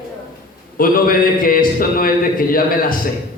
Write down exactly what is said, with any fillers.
Uno ve de que esto no es de que ya me la sé.